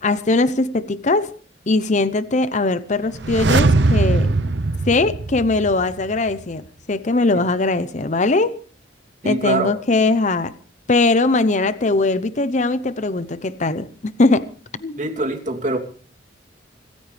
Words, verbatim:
Hazte unas crispeticas y siéntate a ver perros criollos que sé que me lo vas a agradecer. Sé que me lo vas a agradecer, ¿vale? Te Sí, tengo claro. que dejar. Pero mañana te vuelvo y te llamo y te pregunto qué tal. Listo, listo, pero